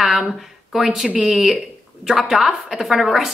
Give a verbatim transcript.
um, going to be dropped off at the front of a restaurant